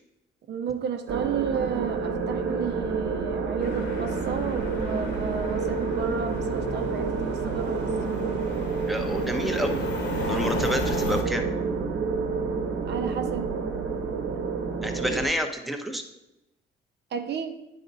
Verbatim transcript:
ممكن اشتغل افتح لي عيادة خاصة واسافر برا، بس اشتغل في عيادة خاصة برا بس. يا- جميل قوي. والمرتبات بتبقى بكام؟ على حسب. هتبقى غنية وبتديني فلوس؟ اكيد.